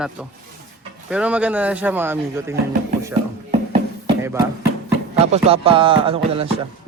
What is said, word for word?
na to. Pero maganda na siya mga amigo. Tingnan niyo po siya. Oh. Diba? Tapos papa, ano ko na lang siya.